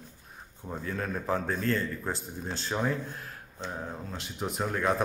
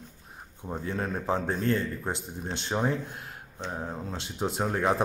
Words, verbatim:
come avviene nelle pandemie di queste dimensioni, eh, una situazione legata